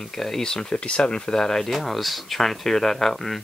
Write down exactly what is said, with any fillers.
Uh, Eastern fifty-seven for that idea. I was trying to figure that out and